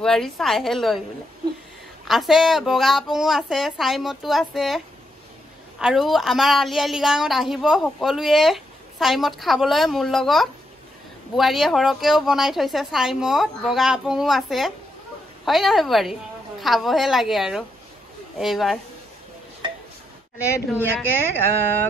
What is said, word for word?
বুঢ়ী চাইহে লয় বোলে আছে বগা পঙু আছে চাইমতো আছে আৰু আমাৰ আলি আলি গাঁৱত আহিব সকলোৱে চাইমত খাবলৈ মোৰ লগত বুঢ়ীয়ে হৰকেও বনাই থৈছে চাইমত বগা পঙু আছে হয় নহয় বুঢ়ী খাবহে লাগে আৰু এইবাৰ ধুনীয়াকে